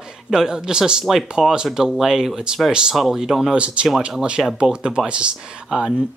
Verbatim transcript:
you know, just a slight pause or delay. It's very subtle. You don't notice it too much unless you have both devices uh,